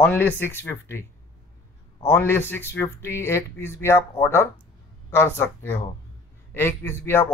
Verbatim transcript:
Only six fifty, only six fifty. एक piece भी आप ऑर्डर कर सकते हो, एक पीस भी आप